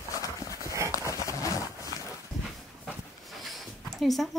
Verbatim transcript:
Is that